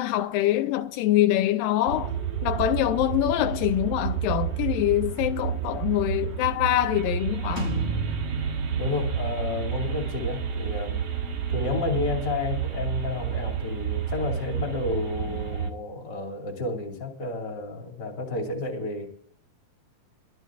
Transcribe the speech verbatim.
học cái lập trình gì đấy, nó nó có nhiều ngôn ngữ lập trình đúng không ạ? Kiểu cái gì C cộng cộng rồi Java gì đấy đúng không ạ? Đúng rồi, à, ngôn ngữ lập trình ấy, thì, thì nếu mà như em trai em, em đang học đại học thì chắc là sẽ bắt đầu ở, ở trường thì chắc uh, là các thầy sẽ dạy về